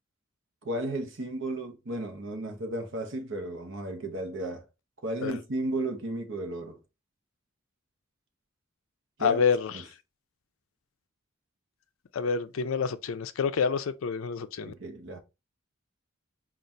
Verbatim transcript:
¿Cuál es el símbolo? Bueno, no, no está tan fácil, pero vamos a ver qué tal te va. ¿Cuál es el símbolo químico del oro? A ver, opciones? a ver, dime las opciones. Creo que ya lo sé, pero dime las opciones. Okay, la